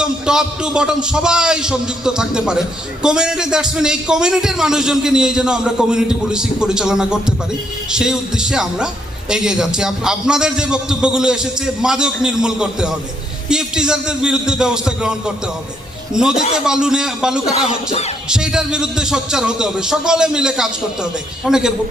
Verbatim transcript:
Top to bottom সবাই সংযুক্ত থাকতে পারে। কমিউনিটি ব্যাটসম্যান এই কমিউনিটির মানুষজনকে নিয়ে যেন আমরা কমিউনিটি পুলিশিং পরিচালনা করতে পারি, সেই উদ্দেশ্যে আমরা এগিয়ে যাচ্ছি। আপনাদের যে বক্তব্যগুলো এসেছে, মাদক নির্মূল করতে হবে, ইফটিজারদের বিরুদ্ধে ব্যবস্থা গ্রহণ করতে হবে, নদীতে বালু বালু কাটা হচ্ছে সেইটার বিরুদ্ধে সোচ্চার হতে হবে, সকলে মিলে কাজ করতে হবে। অনেকের